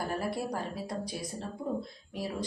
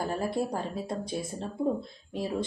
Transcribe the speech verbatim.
కలలకే పరిమితం చేసినప్పుడు మీరు